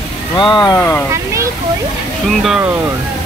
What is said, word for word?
Wow সুন্দর।